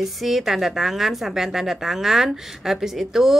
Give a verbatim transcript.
isi tanda tangan, sampean tanda tangan. Habis itu